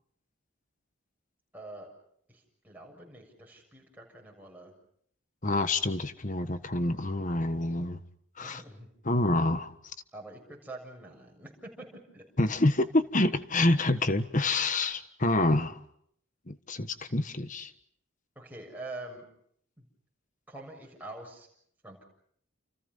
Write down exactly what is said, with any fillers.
Äh, ich glaube nicht, das spielt gar keine Rolle. Ah, stimmt, ich bin ja gar kein Ei. Ah. Aber ich würde sagen, nein. Okay. Ah. Das ist jetzt knifflig. Okay, ähm, komme ich aus Frankreich?